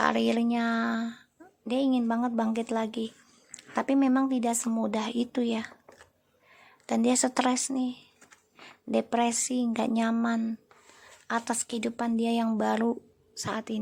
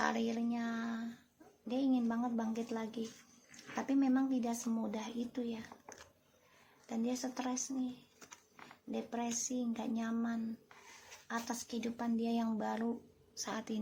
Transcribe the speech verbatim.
karirnya, dia ingin banget bangkit lagi, tapi memang tidak semudah itu ya. Dan dia stres nih, depresi, gak nyaman atas kehidupan dia yang baru saat ini.